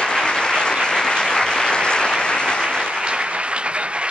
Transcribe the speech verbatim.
(no speech)